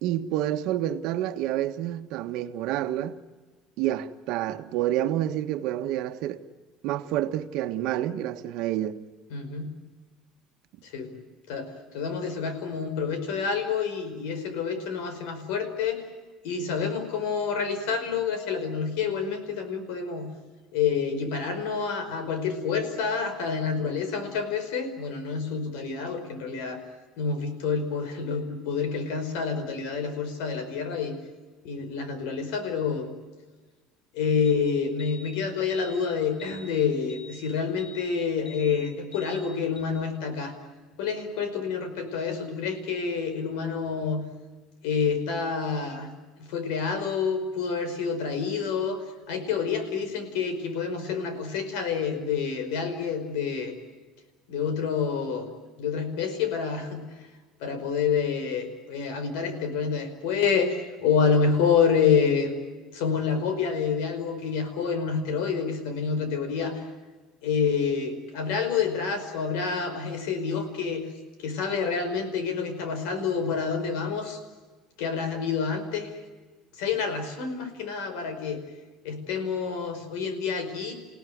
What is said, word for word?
y poder solventarla y a veces hasta mejorarla y hasta podríamos decir que podemos llegar a ser más fuertes que animales gracias a ella. Ujú. Sí, ta- tratamos de sacar como un provecho de algo y, y ese provecho nos hace más fuerte y sabemos cómo realizarlo gracias a la tecnología. Igualmente también podemos eh, equipararnos a, a cualquier fuerza, hasta de la naturaleza muchas veces. Bueno, no en su totalidad, porque en realidad no hemos visto el poder, lo- el poder que alcanza la totalidad de la fuerza de la Tierra y, y la naturaleza, pero eh, me, me queda todavía la duda de, de- de si realmente eh, es por algo que el humano está acá. ¿Cuál es, cuál es tu opinión respecto a eso? ¿Tú crees que el humano eh, está, fue creado, pudo haber sido traído? Hay teorías que dicen que, que podemos ser una cosecha de, de, de alguien, de, de otro, de otra especie para, para poder eh, eh, habitar este planeta después, o a lo mejor eh, somos la copia de, de algo que viajó en un asteroide, que esa también es otra teoría. Eh, ¿habrá algo detrás o habrá ese Dios que, que sabe realmente qué es lo que está pasando o para dónde vamos? ¿Qué habrá habido antes? Si hay una razón más que nada para que estemos hoy en día aquí